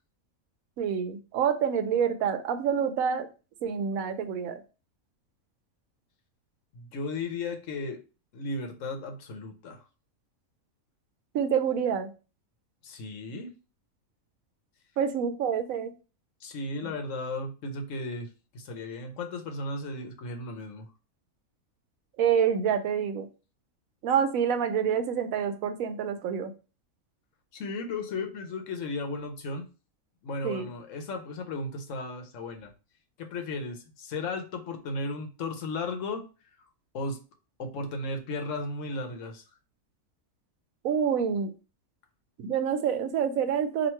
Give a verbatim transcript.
Sí, o tener libertad absoluta sin nada de seguridad. Yo diría que libertad absoluta. Sin seguridad. Sí, Pues sí, puede ser. sí, la verdad pienso que, que estaría bien. ¿Cuántas personas eh, escogieron lo mismo? Eh, ya te digo. No, sí, la mayoría del sesenta y dos por ciento lo escogió. Sí, no sé, pienso que sería buena opción. Bueno, Sí. bueno, esa, esa pregunta está, está buena. ¿Qué prefieres? ¿Ser alto por tener un torso largo o, s- o por tener piernas muy largas? Uy, yo no sé, o sea, ser alto